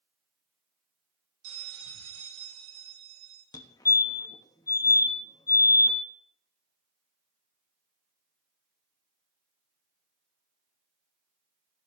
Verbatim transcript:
(no speech)